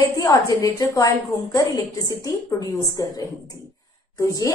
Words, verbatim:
थी और generator coil घूमकर इलेक्ट्रिसिटी प्रोड्यूस कर रही थी। तो ये